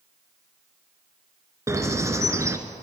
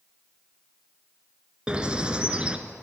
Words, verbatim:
(no speech)